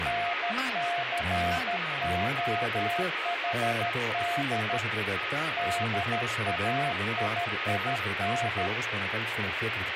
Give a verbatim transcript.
Μάλιστα. Ε, διαμάντη και κάτι τελευταίο. Ε, το χίλια εννιακόσια τριάντα επτά, συγγνώμη, το χίλια εννιακόσια σαράντα ένα γεννιέται ο Άρθουρ Έβανς, Βρετανός αρχαιολόγος που ανακάλυψε την αρχαία